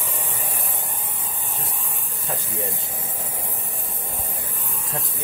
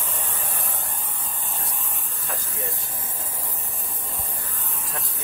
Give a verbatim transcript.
Just touch the edge. Touch the